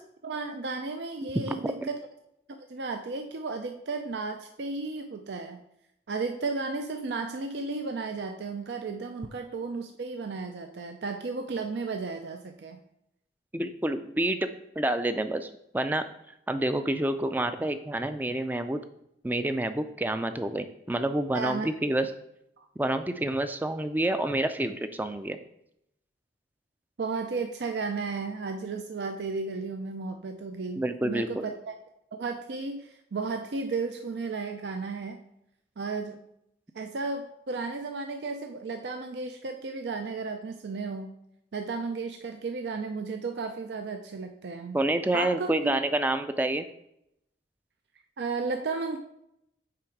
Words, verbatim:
गा गाने में ये एक दिक्कत समझ में आती है कि वो अधिकतर नाच पे ही होता है। अधिकतर गाने सिर्फ़ नाचने के लिए ही बनाए जाते हैं, उनका रिदम, उनका टोन उस पे ही बनाया जाता है ताकि वो क्लब में बजाया जा सके। बिल्कुल बीट डाल देते हैं बस, वरना अब देखो किशोर कुमार का एक गाना है मेरे महबूब, मेरे महबूब क्यामत हो गई, मतलब वो वन ऑफ द क़यामत famous, one of the famous song भी है और मेरा फेवरेट सॉन्ग भी है। बहुत ही अच्छा गाना है, आज रुसवा तेरी गलियों में मोहब्बत होगी। बिल्कुल मेरे को बिल्कुल। पता है, बहुत ही बहुत ही दिल छूने लायक गाना है। और ऐसा पुराने जमाने के ऐसे लता मंगेशकर के भी गाने अगर आपने सुने हो, लता मंगेशकर के भी गाने मुझे तो काफी ज्यादा अच्छे लगते हैं। सुने तो हैं, आपका कोई गाने का नाम बताइए। अ, लता